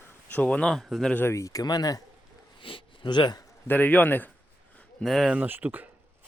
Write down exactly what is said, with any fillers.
що вона з нержавійки. У мене вже дерев'яних, наверно, штук